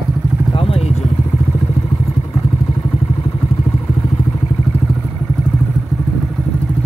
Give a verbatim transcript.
Calma aí, Jim.